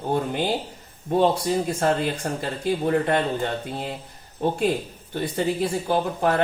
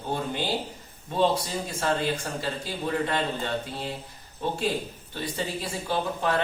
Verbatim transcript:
और में वो ऑक्सीजन के साथ रिएक्शन करके वोलेटाइल हो जाती हैं। ओके, तो इस तरीके से कॉपर